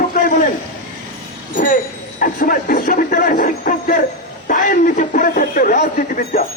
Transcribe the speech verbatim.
বলেন যে একসময় বিশ্ববিদ্যালয়ের শিক্ষকদের পায়ের নিচে পড়ে থাকতো রাজনীতিবিদরা।